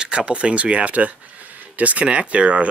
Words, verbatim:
a couple things we have to disconnect. There are